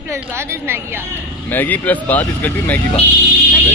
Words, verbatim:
plus बाद is Maggi Maggi plus बाद is going to Maggi बाद